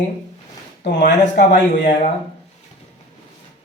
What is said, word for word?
तो माइनस का वाई हो जाएगा